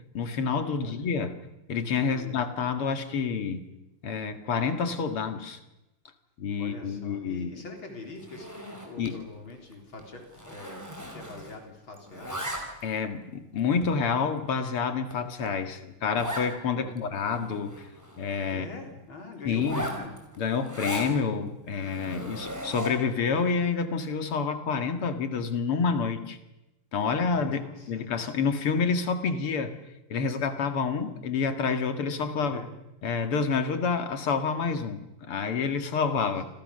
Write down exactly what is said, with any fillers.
No final do dia, ele tinha resgatado, acho que, é, quarenta soldados. Olha só. E, E será que é verídico isso aí? Ou e provavelmente fatia, é, porque é baseado em fatos reais? é muito real, baseado em fatos reais. O cara foi condecorado, é, É? Ah, ganhou o sim, prêmio. ganhou prêmio, é, e so- sobreviveu e ainda conseguiu salvar quarenta vidas numa noite. Então, olha a de- Nossa. dedicação. E no filme ele só pedia, ele resgatava um, ele ia atrás de outro, ele só falava, É. é, Deus me ajuda a salvar mais um. Aí ele salvava.